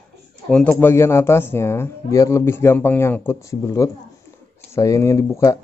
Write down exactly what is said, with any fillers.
Untuk bagian atasnya biar lebih gampang nyangkut si belut, saya ini dibuka